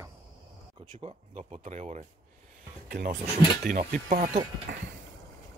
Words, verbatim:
Eccoci qua, dopo tre ore che il nostro asciugattino ha pippato,